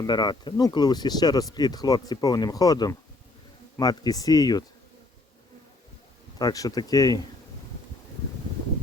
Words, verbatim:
збирати. Нуклеус іще розплід, хлопці, повним ходом. Матки сіють. Так що такий